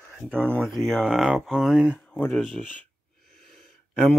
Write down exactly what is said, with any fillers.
Done with the uh, Alpine. What is this? M